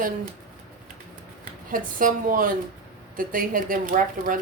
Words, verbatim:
had someone that they had them wrapped around